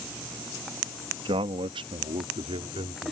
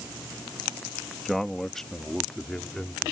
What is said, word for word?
John Aleck's going to look at him into